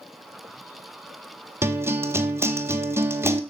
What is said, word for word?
(no speech)